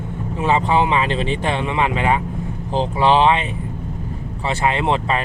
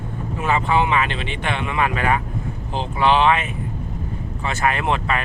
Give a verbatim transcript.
ลุงรับเข้ามาในวันนี้เติมน้ำมันไปละหกร้อยก็ใช้หมดไป